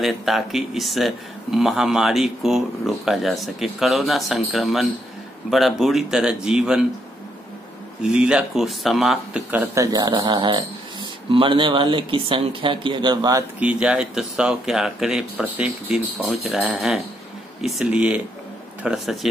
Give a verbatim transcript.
ताकि इस महामारी को रोका जा सके। कोरोना संक्रमण बड़ा बुरी तरह जीवन लीला को समाप्त करता जा रहा है। मरने वाले की संख्या की अगर बात की जाए तो सौ के आंकड़े प्रत्येक दिन पहुंच रहे हैं, इसलिए थोड़ा सचेत